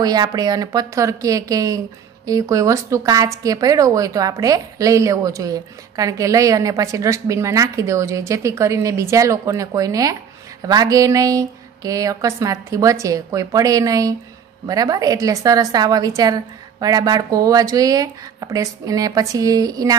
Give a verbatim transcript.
હોય આપણે અને પથ્થર કે કંઈ એ કોઈ વસ્તુ કાચ કે પડ્યો હોય તો આપણે લઈ લેવો જોઈએ, કારણ કે લઈ અને પછી ડસ્ટબિનમાં નાખી દેવો જોઈએ, જેથી કરીને બીજા લોકોને કોઈને વાગે નહીં કે અકસ્માતથી બચે, કોઈ પડે નહીં, બરાબર. એટલે સરસ આવા વિચારવાળા બાળકો હોવા જોઈએ આપણે. અને પછી એના